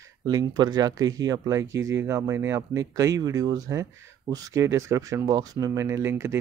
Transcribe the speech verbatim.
Link पर जाके ही apply कीजिएगा। मैंने अपने कई वीडियोस हैं उसके डिस्क्रिप्शन बॉक्स में मैंने लिंक दे